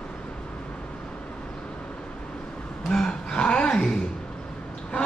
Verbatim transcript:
Hi.